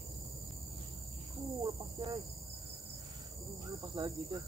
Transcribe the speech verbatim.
Uh, lepas guys. Uh, lepas lagi guys.